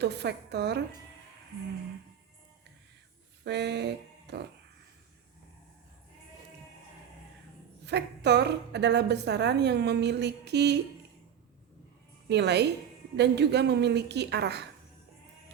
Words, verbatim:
Untuk vektor hmm. vektor vektor adalah besaran yang memiliki nilai dan juga memiliki arah.